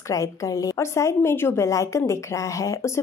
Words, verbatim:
subscribe कर ले और साइड में जो बेल आइकन दिख रहा है उसे